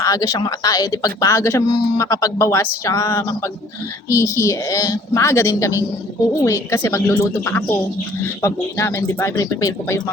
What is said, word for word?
maaga siyang makatae, di pag maaga siyang makapagbawas siya, makapag-ihi, eh, maaga din kaming uuwi kasi magluluto pa ako pag uwi namin, di ba? I-prepare ko pa yung mga